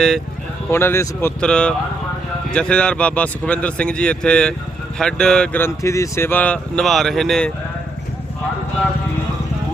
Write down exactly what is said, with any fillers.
ਉਹਨਾਂ ਦੇ ਸੁਪੁੱਤਰ ਜਥੇਦਾਰ ਬਾਬਾ ਸੁਖਵਿੰਦਰ ਸਿੰਘ ਜੀ ਇੱਥੇ ਹੈੱਡ ਗ੍ਰੰਥੀ ਦੀ ਸੇਵਾ ਨਿਭਾ ਰਹੇ ਨੇ।